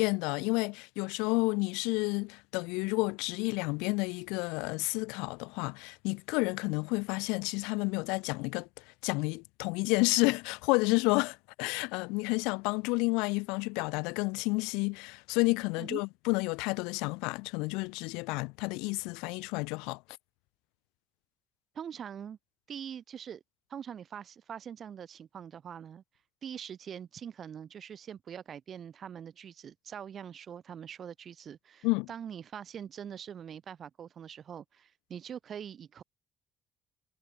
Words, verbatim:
变的，因为有时候你是等于如果直译两边的一个呃思考的话，你个人可能会发现，其实他们没有在讲一个讲一同一件事，或者是说，呃，你很想帮助另外一方去表达的更清晰，所以你可能就不能有太多的想法，可能就是直接把他的意思翻译出来就好。通常第一就是通常你发现发现这样的情况的话呢，第一时间尽可能就是先不要改变他们的句子，照样说他们说的句子。嗯当你发现真的是没办法沟通的时候，你就可以以口